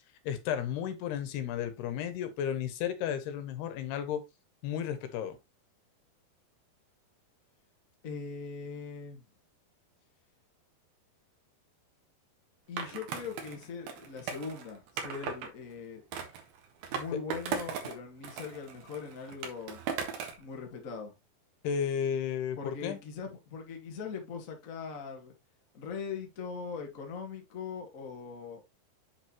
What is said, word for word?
Estar muy por encima del promedio, pero ni cerca de ser el mejor en algo muy respetado. Eh, y yo creo que ser la segunda, ser eh, muy bueno, pero ni cerca del mejor en algo muy respetado. Eh, porque ¿Por qué? Quizás, porque quizás le puedo sacar rédito económico o,